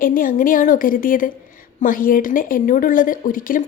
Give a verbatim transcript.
എന്നെ അങ്ങനെയാണോ കരുതിയത്? മഹിയേട്ടന് എന്നോടുള്ളത് ഒരിക്കലും